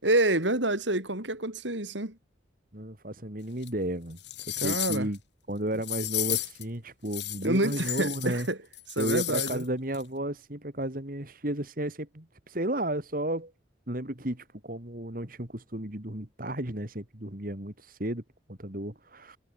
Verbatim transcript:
Ei, verdade isso aí. Como que aconteceu isso, hein? Não faço a mínima ideia, mano. Só sei Cara, que quando eu era mais novo assim, tipo, eu bem não mais novo, né? entendo. Isso é Eu ia pra casa verdade. da minha avó, assim, pra casa das minhas tias, assim, aí sempre, tipo, sei lá, eu só lembro que, tipo, como não tinha o costume de dormir tarde, né? Sempre dormia muito cedo por conta do,